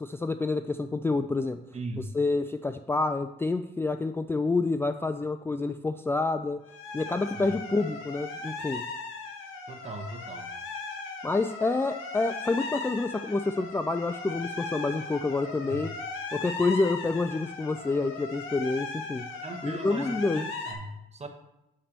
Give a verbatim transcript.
você só depender da criação de conteúdo, por exemplo. Sim. Você ficar tipo, ah, eu tenho que criar aquele conteúdo e vai fazer uma coisa ali forçada, e acaba que perde o público, né? Enfim. Total, total. Mas é, é, foi muito bacana conversar com você sobre o trabalho, eu acho que eu vou me esforçar mais um pouco agora também. Qualquer coisa eu pego umas dicas com você aí que já tem experiência, enfim. É, vamos ver. Só